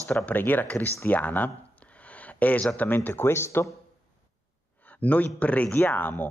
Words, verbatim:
nostra preghiera cristiana è esattamente questo. Noi preghiamo